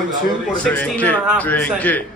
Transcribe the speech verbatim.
sixteen and a half percent.